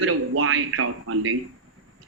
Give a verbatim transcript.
with a Y crowdfunding.